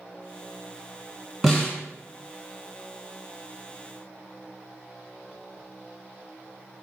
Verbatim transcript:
(no speech)